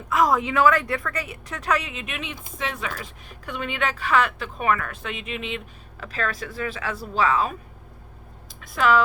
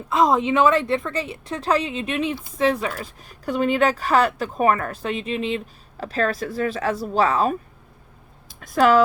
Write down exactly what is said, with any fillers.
Oh, you know what I did forget to tell you? You do need scissors because we need to cut the corners. So you do need a pair of scissors as well. So